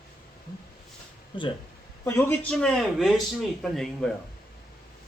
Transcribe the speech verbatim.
그치? 그러니까 여기쯤에 외심이 있다는 얘기인 거야.